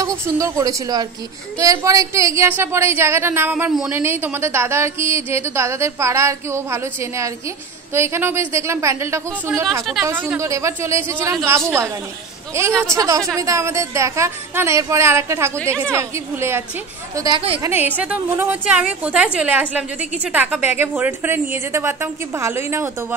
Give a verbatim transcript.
খুব সুন্দর করেছিল আর কি। তো এরপরে একটু এগিয়ে আসার পরে এই জায়গাটার নাম আমার মনে নেই, তোমাদের দাদা আর কি যেহেতু দাদাদের পাড়া আর কি ও ভালো চেনে আর কি। তো এখানেও বেশ দেখলাম প্যান্ডেলটা খুব সুন্দর, ঠাকুরটাও সুন্দর। এবার চলে এসেছিলাম বাবু বাগানে। এই হচ্ছে দশমীতে আমাদের দেখা, না না এরপরে আর একটা ঠাকুর দেখেছি আর কি, ভুলে যাচ্ছি। তো দেখো এখানে এসে তো মনে হচ্ছে আমি কোথায় চলে আসলাম, যদি কিছু টাকা ব্যাগে ভরে ভরে নিয়ে যেতে পারতাম কি ভালোই না হতো।